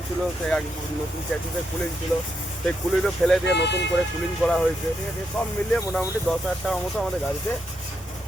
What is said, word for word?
ছিল সেই নতুন ট্যাক্সিতে কুলিং ছিল, সেই কুলিংও ফেলে দিয়ে নতুন করে কুলিং করা হয়েছে। ঠিক আছে, সব মিলিয়ে মোটামুটি দশ হাজার টাকার মতো আমাদের গাড়িতে